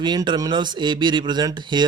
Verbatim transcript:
Twin terminals A B represent here